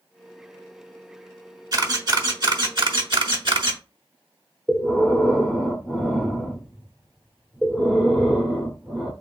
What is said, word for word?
(no speech)